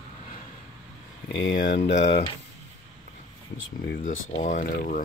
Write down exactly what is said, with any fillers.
And uh, just move this line over